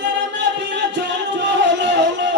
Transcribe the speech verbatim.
নবীর জন্ম হলো